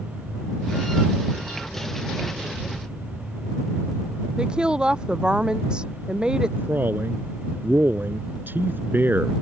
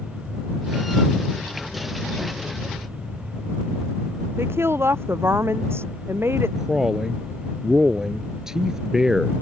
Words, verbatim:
They killed off the varmints and made it crawling, rolling, teeth bared.